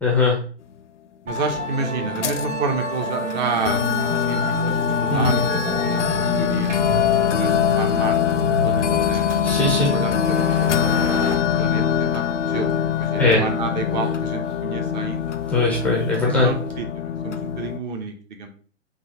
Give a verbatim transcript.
Aham. Mas acho que imagina, da mesma forma que eles já, já os cientistas estudaram, a teoria para Marte, Sim, sim. trabalhar no planeta, tentar protegê-lo. Imagina, não há É, nada igual que a gente conheça ainda. pois, pois, é Isso é verdade. um sítio, não é? Somos um bocadinho únicos, digamos.